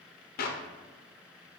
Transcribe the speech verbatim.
(no speech)